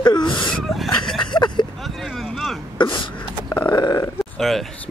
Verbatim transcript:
I didn't even know. Uh, Alright.